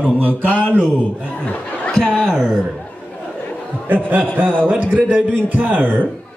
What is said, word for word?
Carlo. Car. What grade are you doing, Car?